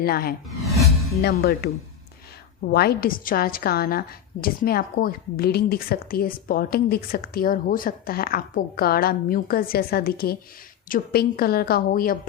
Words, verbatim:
ना है। Number two, white discharge का आना जिसमें आपको ब्लीडिंग दिख सकती है, स्पॉटिंग दिख सकती है और हो सकता है आपको गाढ़ा म्यूकस जैसा दिखे जो पिंक कलर का हो या